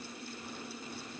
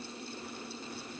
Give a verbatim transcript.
(no speech)